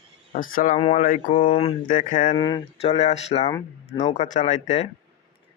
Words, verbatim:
আসসালামু আলাইকুম। দেখেন চলে আসলাম নৌকা চালাইতে।